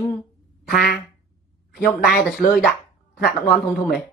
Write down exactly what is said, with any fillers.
tha nhôm đai từ lơi đã nặng ngon thông thông mày